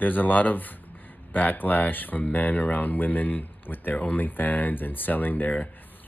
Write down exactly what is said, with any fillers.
There's a lot of backlash from men around women with their OnlyFans and selling their